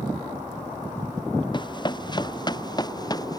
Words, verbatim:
(no speech)